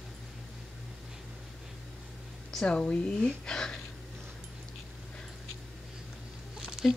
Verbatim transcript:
Zoe.